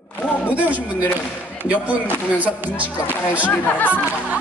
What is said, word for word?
무대 오신 분들은 몇 분 보면서 눈치껏 따라해주시길 바라겠습니다.